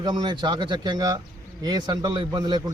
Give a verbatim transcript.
గమనే చాకచక్యంగా ఏ సెంటర్లో ఇబ్బంది లేకుండా